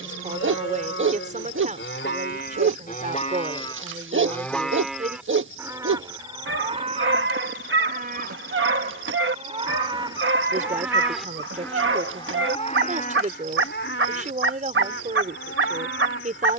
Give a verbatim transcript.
On our way to give some account to the lady children about Goarly and the year review. His wife had become objectionable to him, as to the girl. If she wanted a home for a week or two, he thought